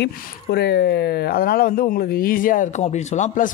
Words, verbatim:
ஒரு அதனால் வந்து உங்களுக்கு ஈஸியாக இருக்கும் அப்படின்னு சொல்லலாம். ப்ளஸ்